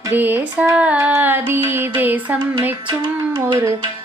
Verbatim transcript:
தேசாதி தேசம் மெச்சும் ஒரு